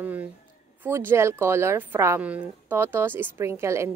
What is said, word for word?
um, food gel color from Totos Sprinkle and